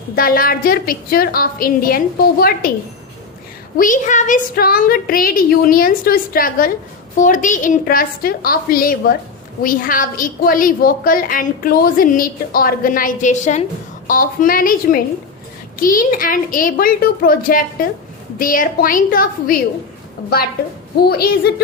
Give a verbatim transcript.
The larger picture of Indian poverty. We have a strong trade unions to struggle for the interest of labor. We have equally vocal and close-knit organization of management, keen and able to project their point of view, but who is to